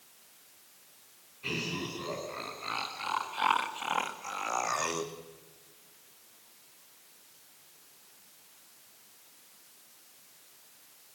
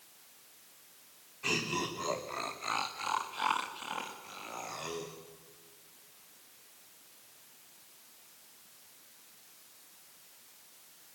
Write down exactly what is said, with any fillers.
(no speech)